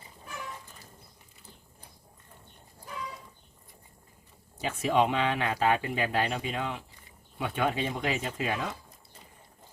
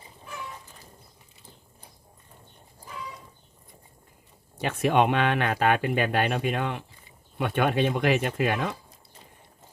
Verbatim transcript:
จักสิออกมาหน้าตาเป็นแบบใดเนาะพี่น้องบ่จอนก็ยังบ่เคยเห็นจักเทื่อเนาะ